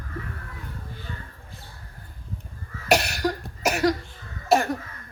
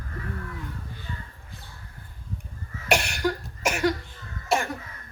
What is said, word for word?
(no speech)